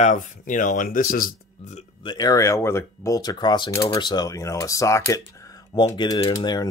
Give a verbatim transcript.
have, you know, and this is the area where the bolts are crossing over, so, you know, a socket won't get it in there and